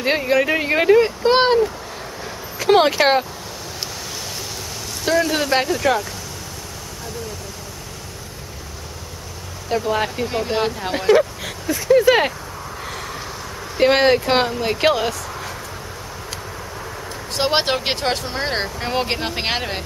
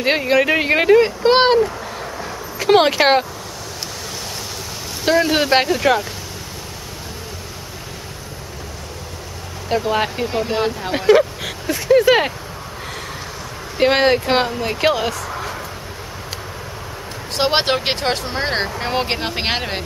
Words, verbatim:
Do it, you're gonna do it, you're gonna do it. Come on. Come on, Kara. Throw it into the back of the truck. They're black people, dude. Not that one. I was gonna say. They might like come out and like kill us. So what? They'll get to us for murder, and we'll get nothing out of it.